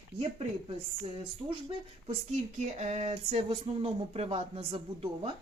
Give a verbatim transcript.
Є припис служби, оскільки це в основному приватна забудова.